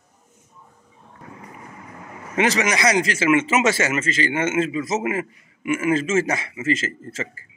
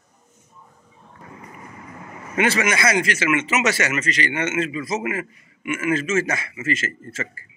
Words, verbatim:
بالنسبة لنحان الفلتر من الترومبة سهل، ما في شيء، نجبدو لفوق نجبدوه يتنحى، ما في شيء، يتفك.